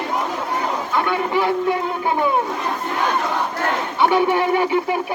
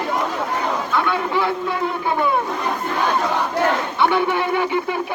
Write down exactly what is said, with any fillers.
আমার বায়ান্নতম আমার ভাইয়েরা